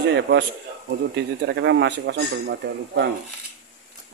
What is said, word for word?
ya bos. Untuk di titik kita masih kosong, belum ada lubang.